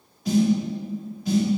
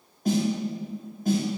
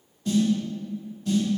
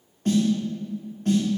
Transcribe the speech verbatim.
(no speech)